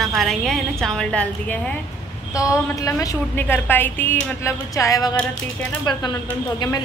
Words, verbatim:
खा रही हैं, इन्हें चावल डाल दिया है। तो मतलब मैं शूट नहीं कर पाई थी, मतलब चाय वगैरह पी के ना बर्तन वर्तन धो के मैं